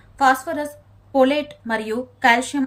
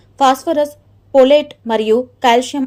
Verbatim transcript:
phosphorus, folate మరియు calcium